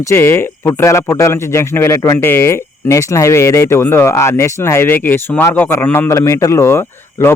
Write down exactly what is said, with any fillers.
నుంచి పుట్రాల పుట్రాల నుంచి జంక్షన్ వెళ్ళేటువంటి నేషనల్ హైవే ఏదైతే ఉందో ఆ నేషనల్ హైవేకి సుమారుగా ఒక రెండు వందల మీటర్లు